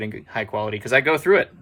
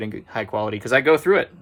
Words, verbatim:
high quality because I go through it.